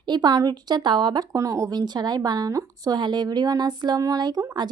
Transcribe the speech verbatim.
এই পাউরুটিটা তাও আবার কোনো ওভেন ছাড়াই বানানো। সো হ্যালো এভরিওয়ান, আসসালামু আলাইকুম। আজ